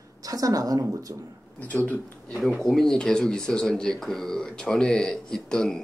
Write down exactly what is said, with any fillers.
찾아 나가는 거죠. 근데 저도 이런 고민이 계속 있어서 이제 그 전에 있던